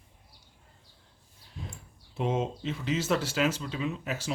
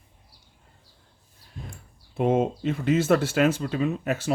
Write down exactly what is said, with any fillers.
So if d is the distance between x naught